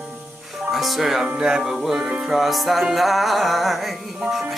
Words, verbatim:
I swear I never would have crossed that line. I